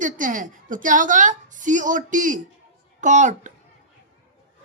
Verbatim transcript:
देते हैं तो क्या होगा सी ओ टी कॉट।